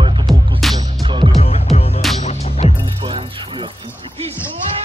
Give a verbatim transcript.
weiter fokussieren. Trage Hörner, Hörner, Hörner, die Rufe einschwirren.